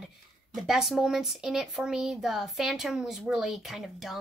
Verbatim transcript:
the best moments in it for me. The Phantom was really kind of dumb.